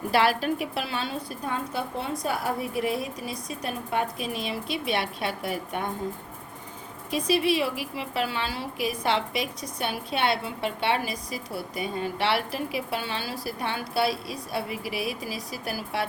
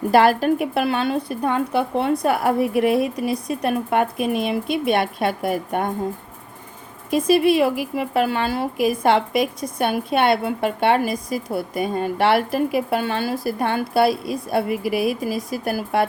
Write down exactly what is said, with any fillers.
Dalton के परमाणु सिद्धांत का कौन सा अभिग्रहित निश्चित अनुपात के नियम की व्याख्या करता है? किसी भी यौगिक में परमाणुओं के सापेक्ष संख्या एवं प्रकार निश्चित होते हैं। डाल्टन के परमाणु सिद्धांत का इस अभिग्रहित निश्चित अनुपात